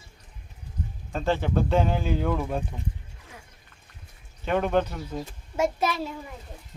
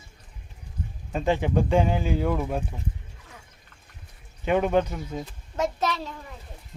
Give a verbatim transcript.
Natasha બધાને લઈ એવડું બાથરૂમ કેવડું બાથરૂમ છે બધાને માટે